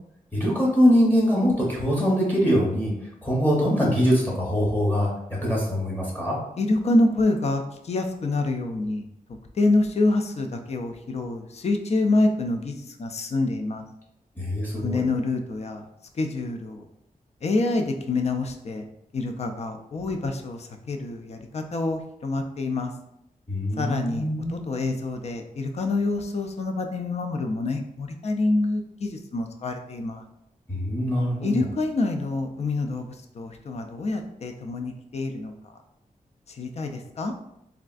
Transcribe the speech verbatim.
イルカと人間がもっと共存できるように、今後どんな技術とか方法が役立つと思いますか？イルカの声が聞きやすくなるように、特定の周波数だけを拾う水中マイクの技術が進んでいます。ええ、すごい。船のルートやスケジュールを エーアイ で決め直して、イルカが多い場所を避けるやり方を広まっています。うーさらに、ん。音と映像でイルカの様子をその場で見守るモネモニタリング技術も使われています。うーん、なるほイルカど。以外の海の動物と人がどうやって共に来ているのか知りたいですか？